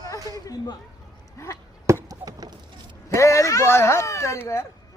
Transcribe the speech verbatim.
हेरी boy hot तेरी को यार